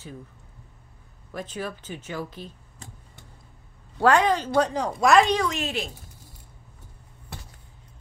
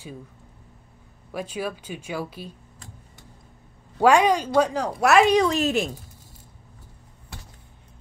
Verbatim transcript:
to? What you up to, Jokey? Why don't what no? Why are you eating?